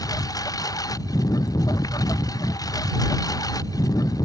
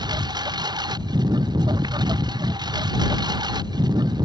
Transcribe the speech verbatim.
(no speech)